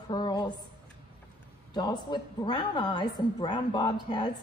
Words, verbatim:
curls. Dolls with brown eyes and brown bobbed heads.